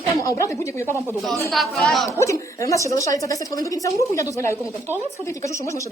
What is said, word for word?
тему, а обрати будь-яку, яка вам подобається. Потім в нас ще залишається десять хвилин до кінця уроку, я дозволяю кому-то в туалет сходити і кажу, що можна ще